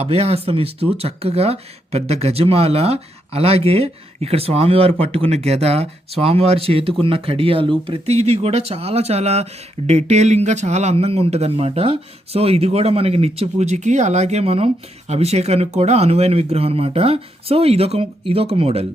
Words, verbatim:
అభయహస్తం ఇస్తూ చక్కగా పెద్ద గజమాల, అలాగే ఇక్కడ స్వామివారు పట్టుకున్న గద, స్వామివారి చేతుకున్న కడియాలు, ప్రతిదీ కూడా చాలా చాలా డీటెయిలింగ్గా చాలా అందంగా ఉంటుంది అనమాట. సో ఇది కూడా మనకి నిత్య పూజకి అలాగే మనం అభిషేకానికి కూడా అనువైన విగ్రహం అనమాట. సో ఇదొక ఇదొక మోడల్.